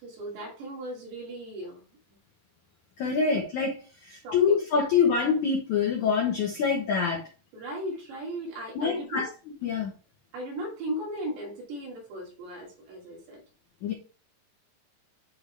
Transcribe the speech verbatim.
So that thing was really uh, Correct. Like shocking. two hundred forty-one people gone just like that. Right, right. I, I My did not cousin, yeah. I did not think of the intensity in the first go as as I said.